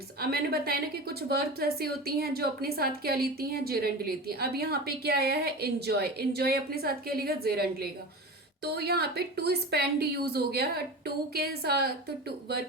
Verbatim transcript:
अब मैंने बताया ना कि कुछ वर्ब्स ऐसी होती हैं जो अपने साथ क्या लेती हैं, जेरंड लेती हैं। अब यहाँ पे क्या आया है, एंजॉय। एंजॉय अपने साथ क्या लेगा, जेरंड लेगा। तो यहाँ पे टू स्पेंड यूज हो गया, टू के साथ टू वर्ब